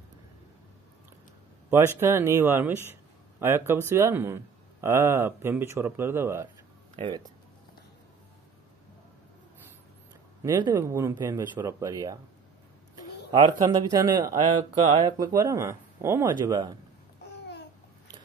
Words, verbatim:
Başka neyi varmış? Ayakkabısı var mı? Aa, pembe çorapları da var. Evet. Nerede bunun pembe çorapları ya? Arkanda bir tane ayak, ayaklık var ama o mu acaba?